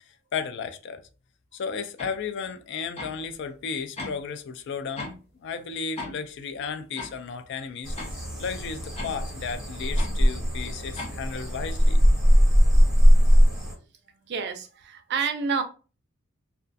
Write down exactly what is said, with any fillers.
better lifestyles. So, if everyone aimed only for peace, progress would slow down. I believe luxury and peace are not enemies. Luxury is the path that leads to peace if handled wisely. Yes, and uh,